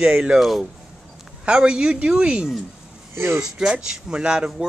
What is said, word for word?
J-Lo, how are you doing? A little stretch from a lot of work.